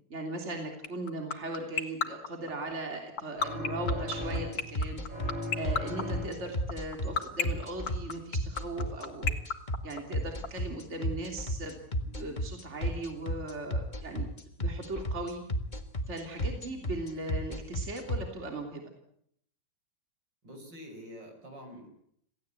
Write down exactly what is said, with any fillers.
يعني مثلًا إنك تكون محاور جيد، قادر على الت المراوغة شوية في الكلام، آآ إن أنت تقدر ت تُقف قدّام القاضي ما فيش تخوّف أو يعني تقدر تتكلّم قدّام الناس ب بصوت عالي ويعني بحضور قوي، فالحاجات دي بالاكتساب والّا بتبقى موهبة؟ بُصّي، هي طبعًا